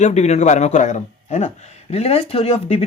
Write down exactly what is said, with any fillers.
Theory of dividend के बारे में कुरा गरौँ हैन। रिलेवेन्स थ्योरी अफ डिविडेंड